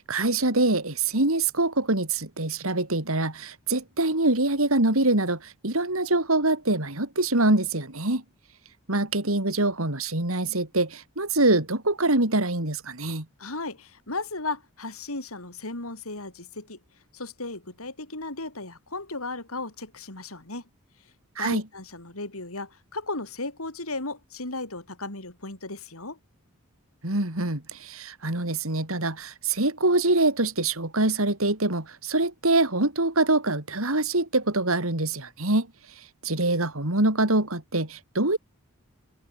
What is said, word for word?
会社で エスエヌエス 広告について調べていたら、絶対に売り上げが伸びるなど、いろんな情報があって迷ってしまうんですよね。マーケティング情報の信頼性って、まずどこから見たらいいんですかね。はい。まずは発信者の専門性や実績、そして具体的なデータや根拠があるかをチェックしましょうね。第はい。三者のレビューや過去の成功事例も信頼度を高めるポイントですよ。うんうん。あのですね、ただ、成功事例として紹介されていても、それって本当かどうか疑わしいってことがあるんですよね。事例が本物かどうかって、どう